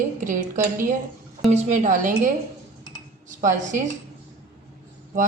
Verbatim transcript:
Great कर लिया। हम इसमें डालेंगे स्पाइसेस, वन